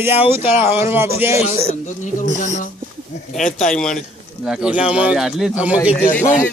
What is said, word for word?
જાવું તારા હવારમાં આપી દઈશ એ તાઈ મને અમુક